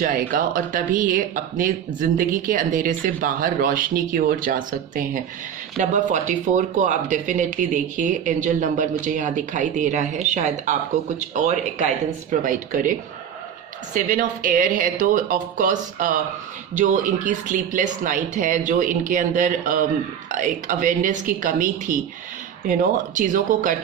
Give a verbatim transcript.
जाएगा और तभी ये अपने ज़िंदगी के अंधेरे से बाहर रोशनी की ओर जा सकते हैं। नंबर फोर्टी फोर को आप डेफिनेटली देखिए, एंजल नंबर मुझे यहाँ दिखाई दे रहा है, शायद आपको कुछ और गाइडेंस प्रोवाइड करे। सेवन ऑफ एयर है तो ऑफ कोर्स जो इनकी स्लीपलेस नाइट है, जो इनके अंदर एक अवेयरनेस की कमी थी, यू नो चीज़ों को कर